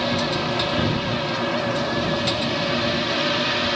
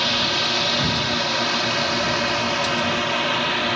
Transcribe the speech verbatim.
(no speech)